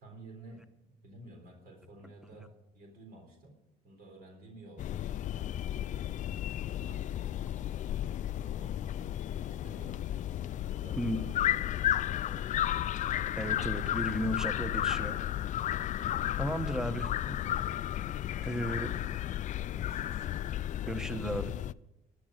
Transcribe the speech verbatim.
Tam yerini bilemiyorum. Ben Kaliforniya'da diye duymamıştım. Bunu da öğrendiğim iyi oldu. Hmm. Evet evet, bir gün uçakla geçiyor. Tamamdır abi. Ee, görüşürüz abi.